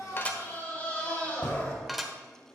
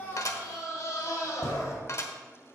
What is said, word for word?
(no speech)